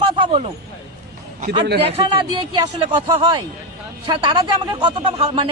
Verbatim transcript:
কথা বলো, দেখা না দিয়ে কি আসলে কথা হয়? তারা যে আমাকে কতটা মানে